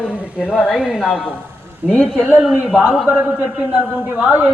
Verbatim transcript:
తెలియదా ఇది నాకు నీ చెల్లెలు నీ బాగు కొరకు చెప్పింది అనుకుంటేవా